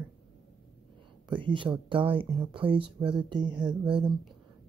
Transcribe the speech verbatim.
but he shall die in a place whether they had led him